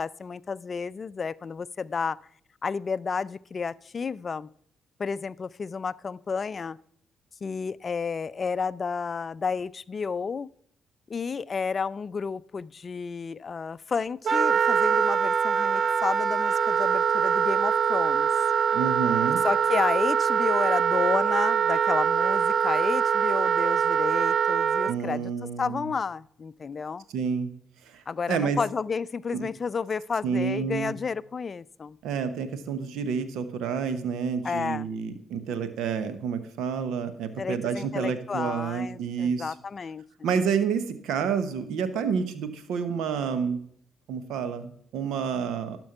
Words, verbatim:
Assim, muitas vezes, eh, quando você dá a liberdade criativa, por exemplo, eu fiz uma campanha que, eh, era da da HBO, e era um grupo de, hã, funk fazendo uma versão remixada da música de abertura do Game of Thrones. Uhum. Só que a HBO era dona daquela música, a HBO deu os direitos e os créditos estavam Hum. lá, entendeu. Sim. Agora É, não mas pode alguém simplesmente resolver fazer e ganhar Sim. dinheiro com isso. É, tem a questão dos direitos autorais, né, É. de intele eh, como é que fala? É, Direitos propriedade intelectuais, intelectuais, isso. exatamente. Mas aí, nesse caso, ia estar nítido que foi uma como fala? Uma